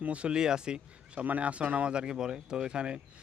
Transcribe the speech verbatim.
মুসল্লি আছি, সব মানে আসর নামাজ আর কি পড়ে। তো এখানে